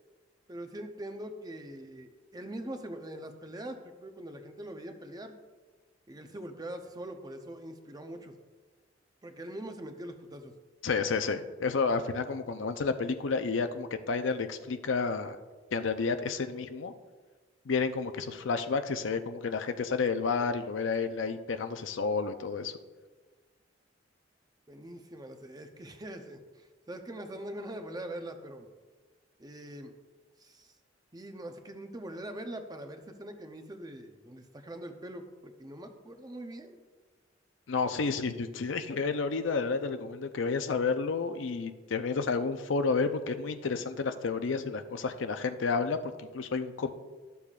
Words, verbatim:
Pero sí entiendo que él mismo se, en las peleas, cuando la gente lo veía pelear, él se golpeaba solo, por eso inspiró a muchos. Porque él mismo se metió los putazos. Sí, sí, sí. Eso al final, como cuando avanza la película y ya como que Tyler le explica que en realidad es él mismo, vienen como que esos flashbacks y se ve como que la gente sale del bar y lo ve a él ahí pegándose solo y todo eso. Buenísima la serie. Es que, sabes que me están dando ganas de volver a verla, pero... Eh, y no, así que necesito volver a verla para ver esa escena que me dices de donde se está jalando el pelo, porque no me acuerdo muy bien. No, sí, sí, sí, tienes que verlo ahorita, de verdad te recomiendo que vayas a verlo y te metas a algún foro a ver, porque es muy interesante las teorías y las cosas que la gente habla, porque incluso hay un